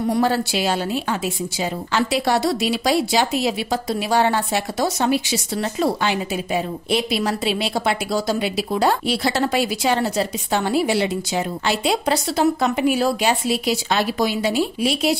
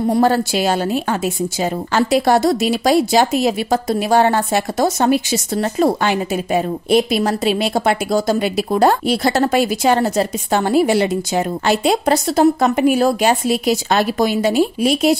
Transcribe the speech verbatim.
ముమ్మరం చేయాలని ఆదేశించారు. అంతేకాదు దీనిపై జాతీయ విపత్తు నివారణ శాఖతో సమీక్షిస్తున్నట్లు ఆయన తెలిపారు. ఏపీ మంత్రి మేకపాటి గౌతమ్ రెడ్డి కూడా ఈ ఘటనపై విచారణ జరిపిస్తామని వెల్లడించారు. అయితే ప్రస్తుతం కంపెనీలో గ్యాస్ లీకేజ్ ఆగిపోయిందని, లీకేజ్